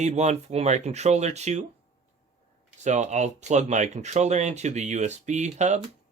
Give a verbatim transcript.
need one for my controller too. So I'll plug my controller into the U S B hub.